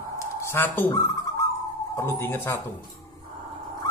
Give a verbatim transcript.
Satu, perlu diingat satu.